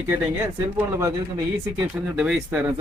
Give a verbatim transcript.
கேட்டீங்க. செல்போன்ல பாத்தீங்கன்னா ஈஸி கேப்ஷன் டிவைஸ் தரேன்.